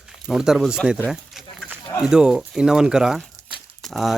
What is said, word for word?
ನೋಡ್ತಾ ಇರ್ಬೋದು ಸ್ನೇಹಿತರೆ, ಇದು ಇನ್ನೂ ಒಂದು ಕರ.